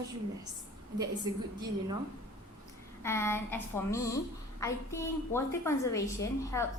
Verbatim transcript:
charge you less. That is a good deal, you know. And as for me, I think water conservation helps